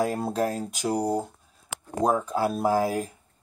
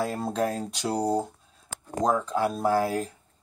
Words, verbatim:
I'm going to work on my